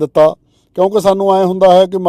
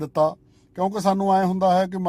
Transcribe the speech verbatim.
ਦਿੱਤਾ, ਕਿਉਂਕਿ ਸਾਨੂੰ ਐ ਹੁੰਦਾ ਹੈ कि